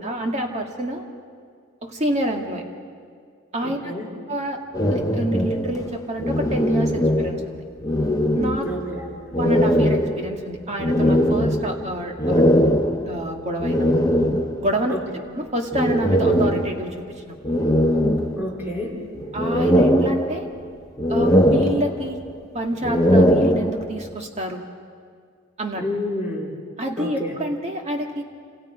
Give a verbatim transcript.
ఆ! అంటే ఆ పర్సను ఒక సీనియర్ ఎంప్లాయీ. ఆయనకు ఓకే. ఆహ్, లి అంటే లిటరల్లీ చెప్పాలంటే ఒక టెన్ ఇయర్స్ ఎక్స్‌పీరియన్స్ ఉంది. నాకు okay. One and half year experience ఉంది. ఆయనతో నాకు ఫస్ట్ ఆహ్, ఆహ్, ఆహ్, గొడవయినప్పుడు. గొడవనైతే ఓకే. చెప్పను. ఫస్ట్ ఆయన నా మీద అథారిటేటివ్ చూపించినప్పుడు. ఓకే. ఆయన ఎట్లా అంటే ఆహ్, వీళ్ళకి పని చేత కాదు ఈళ్ళనెందుకు తీసుకొస్తారు అన్నట్టు. హ్మ్. అది ఓకే. ఎప్పుడంటే ఆయనకి